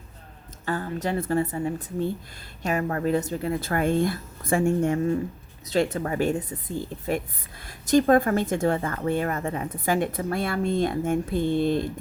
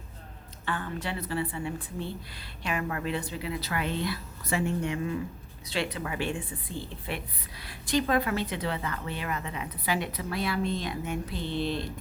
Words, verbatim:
Um, Jen is going to send them to me here in Barbados. We're going to try sending them straight to Barbados to see if it's cheaper for me to do it that way rather than to send it to Miami and then pay